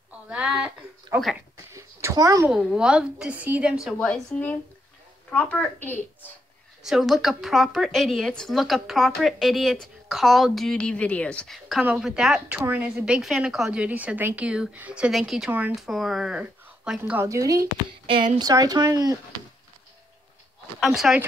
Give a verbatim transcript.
all that. Okay. Torm will love to see them. So what is the name? Proper Idiots. So look up Proper Idiots. Look up Proper Idiots Call of Duty videos. Come up with that. Torn is a big fan of Call of Duty, so thank you. So thank you, Torn, for liking Call of Duty. And sorry, Torn. I'm sorry.